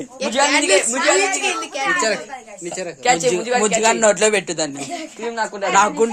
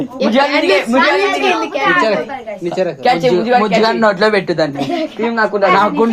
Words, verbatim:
నోట్లో పెట్టుదండి నాకు